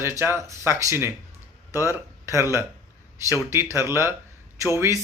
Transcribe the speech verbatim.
च्या साक्षीने तर ठरलं, शेवटी ठरलं चोवीस